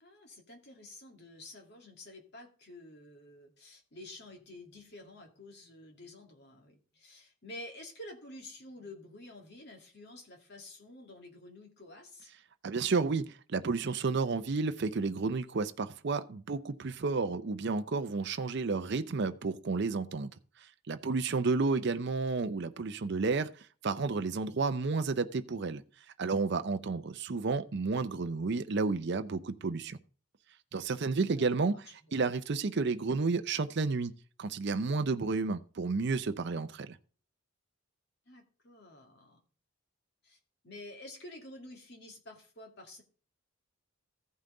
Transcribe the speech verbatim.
Ah, c'est intéressant de savoir, je ne savais pas que les chants étaient différents à cause, heu, des endroits, oui. Mais est-ce que la pollution ou le bruit en ville influence la façon dont les grenouilles coassent? Ah bien sûr, oui, la pollution sonore en ville fait que les grenouilles coassent parfois beaucoup plus fort ou bien encore vont changer leur rythme pour qu'on les entende. La pollution de l'eau également ou la pollution de l'air va rendre les endroits moins adaptés pour elles. Alors on va entendre souvent moins de grenouilles là où il y a beaucoup de pollution. Dans certaines villes également, D'accord, je il comprends. arrive aussi que les grenouilles chantent la nuit quand il y a moins de brume pour mieux se parler entre elles. D'accord. Mais est-ce que les grenouilles finissent parfois par